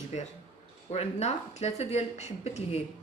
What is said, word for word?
الجبار، وعندنا ثلاثه ديال حبه الهيل.